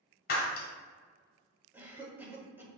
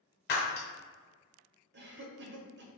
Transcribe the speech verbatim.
(no speech)